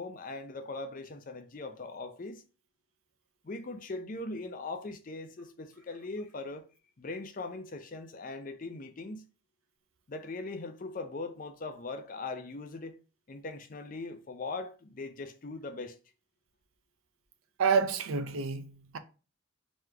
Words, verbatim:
home and the collaborations energy of the office. We could schedule in office days specifically for uh, brainstorming sessions and team meetings that really helpful for both modes of work are used intentionally for what they just do the best. Absolutely.